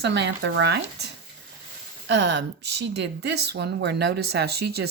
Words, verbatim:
Samantha Wright. Um, she did this one where notice how she just